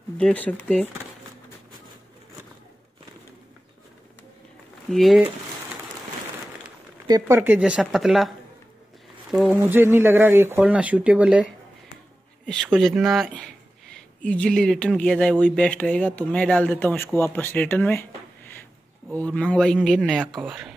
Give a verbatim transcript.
देख सकते ये पेपर के जैसा पतला, तो मुझे नहीं लग रहा कि ये खोलना सूटेबल है। इसको जितना इजीली रिटर्न किया जाए वही बेस्ट रहेगा। तो मैं डाल देता हूँ इसको वापस रिटर्न में और मंगवाएंगे नया कवर।